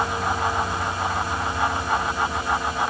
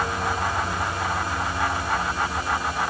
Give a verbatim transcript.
(no speech)